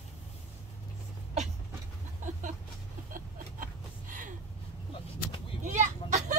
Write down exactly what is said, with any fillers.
Iya.